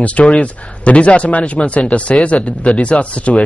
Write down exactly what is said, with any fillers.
stories. The Disaster Management Center says that the disaster situation